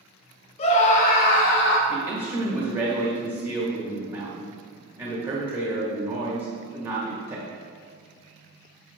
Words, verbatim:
The instrument was readily concealed in his mouth, and the perpetrator of the noise could not be detected.